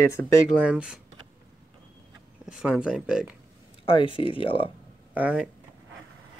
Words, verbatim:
It's a big lens. This lens ain't big. All you see is yellow. Alright.